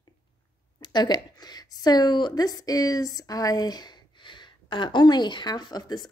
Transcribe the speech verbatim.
Okay, so this is I uh, only half of this